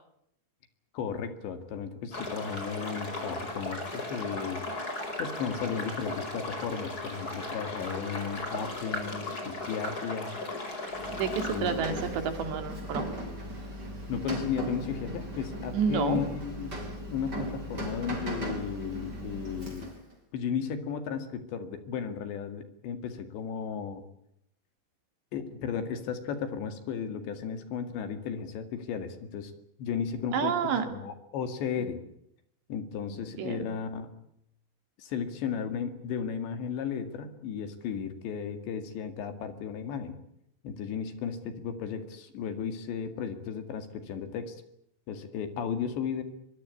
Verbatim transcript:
Correcto, actualmente pues estoy trabajando en un trabajo remoto que pues comienza en diferentes plataformas. Por ejemplo, he trabajado en Athens, en Tiatla. ¿De qué se tratan esas plataformas? No las conozco. ¿No conoces ni Athens y Tiatla? Pues No. Athens es una plataforma donde eh, pues yo inicié como transcriptor de, bueno, en realidad empecé como eh, perdón, estas plataformas pues lo que hacen es como entrenar inteligencias artificiales. Entonces, yo inicié con un proyecto que se Ah, llama O C R. Entonces, bien. era seleccionar una, im- de una imagen la letra y escribir qué, qué decía en cada parte de una imagen. Entonces, yo inicié con este tipo de proyectos. Luego hice proyectos de transcripción de texto, pues, eh, audios o videos